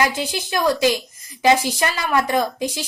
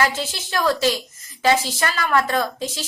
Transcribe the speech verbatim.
जे शिष्य होते त्या शिष्यांना मात्र ते शिष्य